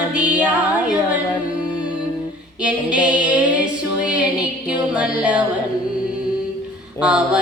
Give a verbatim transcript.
മതിയായവൻ എൻ്റെ യേശു എനിക്കു നല്ലവൻ. അവൻ